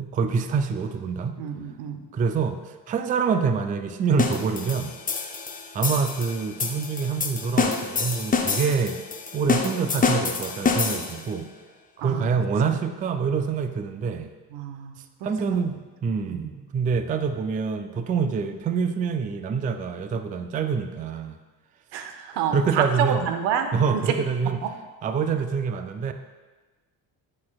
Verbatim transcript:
거의 비슷하시고 두 분 다. 음, 음. 그래서 한 사람한테 만약에 십 년을 줘버리면 아마 그 두 분 중에 한 분이 돌아가시고 한 분이 되게 오래 십 년 사셔야 될 것 같다는 생각이 들고 그걸 아, 과연 원하실까? 뭐 이런 생각이 드는데 아, 한편 음 근데 따져보면 보통은 이제 평균 수명이 남자가 여자보다는 짧으니까 어, 그렇게 따지면 가는 거야? 어, 그렇게 따지면 아버지한테 주는 게 맞는데